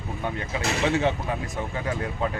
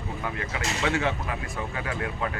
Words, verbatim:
ఉన్నాం. ఎక్కడ ఇబ్బంది కాకుండా అన్ని సౌకర్యాలు ఏర్పాటు